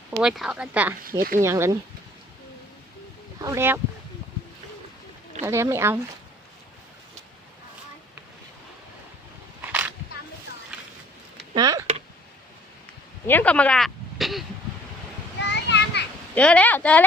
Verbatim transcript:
โอ้ยเท่าแล้วจ้ะเห็ดอย่างเลยนี่เท่าแล้วเท่าแล้วไม่เอาฮะยังก็มากะเจอแล้วเจอแล้ว